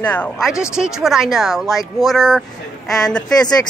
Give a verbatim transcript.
No, I just teach what I know, like water and the physics